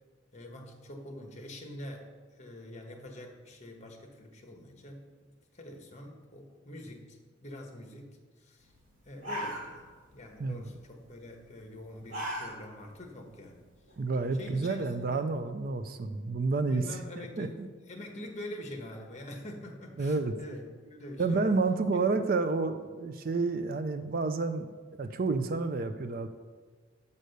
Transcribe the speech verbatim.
E, vakit çok olunca, eşimde e, yani yapacak bir şey, başka türlü bir şey olmayınca televizyon, o müzik, biraz müzik. E, yani evet. Doğrusu çok böyle e, yoğun bir program artık yok yani. Gayet şey, güzel şey, yani daha ne, ne olsun. Bundan iyisi. Emeklilik, emeklilik böyle bir şey galiba yani. Evet. Evet. Ya ben mantık olarak da o şey hani bazen ya çoğu insan öyle yapıyor da